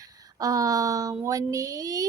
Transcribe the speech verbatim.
เอ่อวันนี้